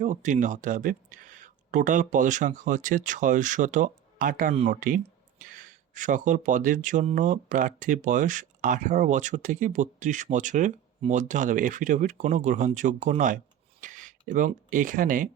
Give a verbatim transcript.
উত্তীর্ণ হতে হবে। টোটাল পদ সংখ্যা হচ্ছে ছয়শত আটান্নটি। সকল পদের জন্য প্রার্থীর বয়স আঠারো বছর থেকে বত্রিশ বছরের মধ্যে হতে হবে। এফিডেভিট কোনো গ্রহণযোগ্য নয়। এবং এখানে